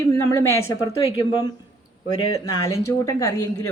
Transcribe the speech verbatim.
നമ്മൾ മേശപ്പുറത്ത് വയ്ക്കുമ്പം ഒരു നാലഞ്ച് കൂട്ടം കറിയെങ്കിലും